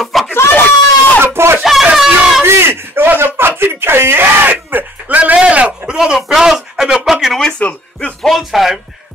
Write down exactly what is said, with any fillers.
A fucking Shut Porsche! It was a Porsche S U V! It was a fucking Cayenne! Lelela! With all the bells and the fucking whistles. This whole time,